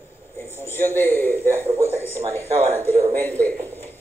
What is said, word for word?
En función de, de las propuestas que se manejaban anteriormente,